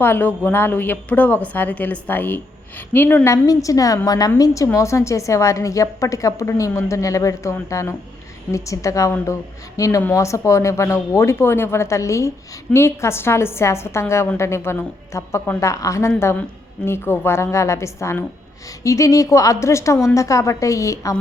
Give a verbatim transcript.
లోపాలు గుణాలు ఎప్పుడో ఒకసారి తెలుస్తాయి. నిన్ను నమ్మించిన నమ్మించి మోసం చేసేవారిని ఎప్పటికప్పుడు నీ ముందు నిలబెడుతూ ఉంటాను. నిశ్చింతగా ఉండు. నిన్ను మోసపోనివ్వను, ఓడిపోనివ్వను తల్లి. నీ కష్టాలు శాశ్వతంగా ఉండనివ్వను. తప్పకుండా ఆనందం నీకు వరంగా లభిస్తాను. ఇది నీకు అదృష్టం ఉంది కాబట్టే ఈ